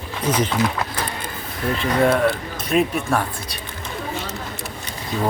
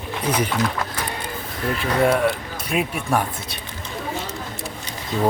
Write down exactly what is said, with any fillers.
тисяч. Короче, за три п'ятнадцять. Всього.